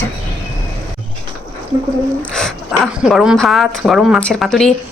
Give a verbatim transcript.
গরম ভাত, গরম মাছের পাতুরি।